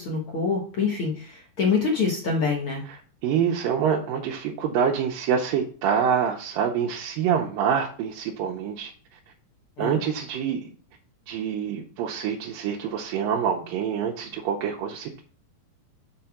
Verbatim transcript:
no corpo, enfim, tem muito disso também, né? Isso, é uma, uma dificuldade em se aceitar, sabe? Em se amar, principalmente. Antes de, de você dizer que você ama alguém, antes de qualquer coisa, você